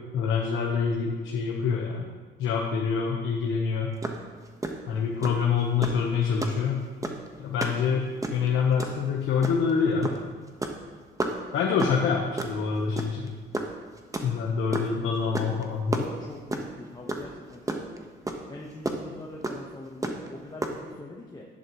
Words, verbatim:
öğrencilerle ilgili şey yapıyor yani. Cevap veriyor, ilgileniyor. Hani bir problem olduğunda çözmeye çalışıyor. Bence yönelen dersindeki hoca da öyle ya. Bence o şaka yapmıştı bu arada şey için. Ben dört yıl baz almam falan.